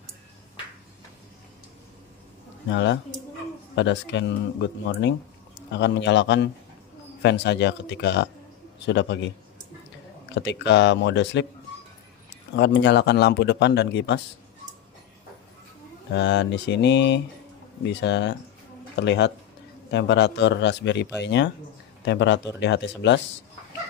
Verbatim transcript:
Nyala. Pada scan good morning akan menyalakan fan saja ketika sudah pagi. Ketika mode sleep akan menyalakan lampu depan dan kipas. Dan di sini bisa terlihat temperatur Raspberry Pi-nya, temperatur D H T sebelas,